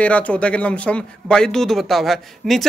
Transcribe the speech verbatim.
तेरह चौदह के लमसम भाई दूध बताओ है। नीचे